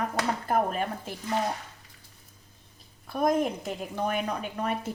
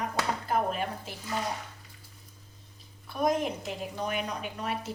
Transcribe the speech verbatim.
แล้วมันเก่าแล้วมันติดหม้อเคยเห็นแต่เด็กน้อยเนาะเด็กน้อยติด